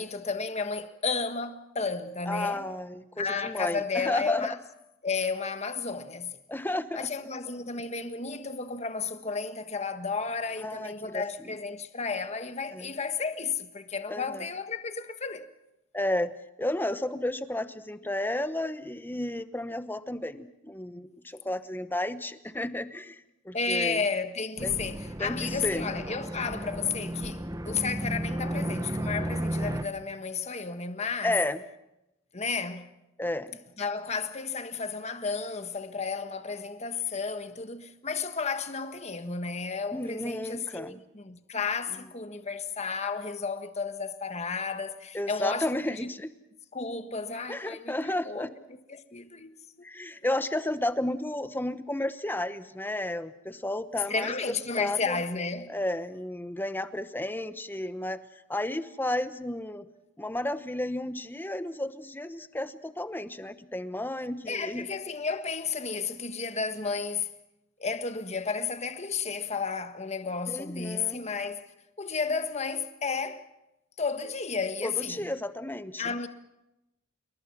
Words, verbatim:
também, minha mãe ama planta, né? Ai, coisa de A casa mãe. dela é uma, é uma Amazônia, assim. Achei um vasinho também bem bonito, vou comprar uma suculenta que ela adora e Ai, também que vou dar de gracinha. presente para ela e vai, e vai ser isso, porque não vai ter Aham. outra coisa para fazer. É, eu não, eu só comprei um chocolatezinho pra ela e, e pra minha avó também. Um chocolatezinho diet, porque É, tem que tem, ser. tem que Amiga, assim, ser. olha, eu falo pra você que o certo era nem dar presente, que o maior presente da vida da minha mãe sou eu, né? Mas, É, né, é. tava quase pensando em fazer uma dança ali pra ela, uma apresentação e tudo. Mas chocolate não tem erro, né? É um presente Nunca. assim, clássico, universal, resolve todas as paradas. É um ótimo pedir Exatamente. desculpas. Ai, mãe, me perdoa por ter esquecido isso. Eu acho que essas datas muito- são muito comerciais, né? O pessoal tá mais Extremamente preocupado, comerciais, né? é, em ganhar presente, mas aí faz um- uma maravilha em um dia e nos outros dias esquece totalmente, né? Que tem mãe, É, porque que. assim, eu penso nisso, que Dia das Mães é todo dia. Parece até clichê falar um negócio desse, Uhum. mas o Dia das Mães é todo dia. E Todo dia, assim, exatamente. a